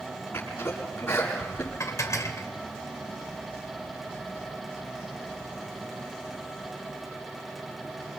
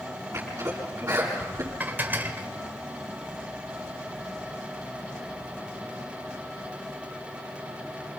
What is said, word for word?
(no speech)